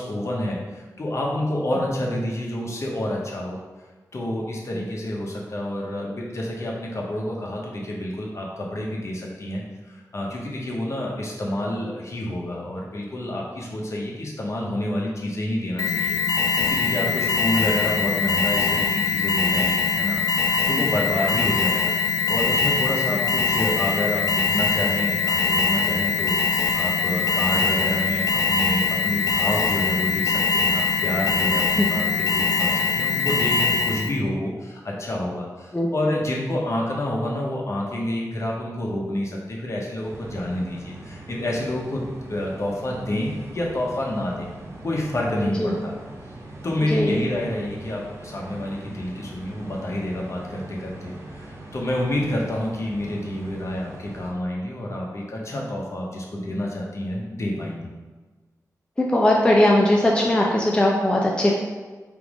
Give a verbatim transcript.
Oven है, तो आप उनको और अच्छा दे दीजिए जो उससे और अच्छा हो। तो इस तरीके से हो सकता है और बि जैसा कि आपने कपड़ों का कहा तो देखिए बिल्कुल आप कपड़े भी दे सकती हैं। अ, क्योंकि देखिए वो ना इस्तेमाल ही होगा और बिल्कुल आपकी सोच सही है कि इस्तेमाल होने वाली चीज़ें ही देना चाहिए। क्योंकि देखिए आप कुछ फ़ोन वगैरह बहुत महँगा इस तरह की चीज़ें दे रहे हैं, है ना? तो वो बर्बाद ही हो जाएगा और उसमें थोड़ा-सा आप कुछ अगर आप लिखना चाहें अ, जोड़ना चाहें तो आप कार्ड वगैरह में अपने अपने भाव जो है वो लिख सकते हैं। आप प्यार जो है अपने कार्ड के थ्रू दिखा सकते हैं। उनको देख के कुछ भी हो वो अच्छा होगा हुँ, और जिनको आँकना होगा ना वो आँकेंगे ही, फिर आप उनको रोक नहीं सकते, फिर ऐसे लोगों को जाने दीजिए। इन ऐसे लोगों को अ, तोहफ़ा दें या तोहफ़ा ना दें, कोई फ़र्क नहीं जी, पड़ता। तो मेरी जी, यही राय रहेगी कि आप सामने वाले की दिल की सुनिए, वो बता ही देगा बात करते-करते। तो मैं उम्मीद करता हूँ कि मेरे दिए हुए राय आपके काम आएँगे और आप एक अच्छा तोहफ़ा आप जिसको देना चाहती हैं, दे पाएँगी। जी, बहुत बढ़िया मुझे सच में आपके सुझाव बहुत अच्छे